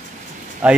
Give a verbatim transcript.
Aí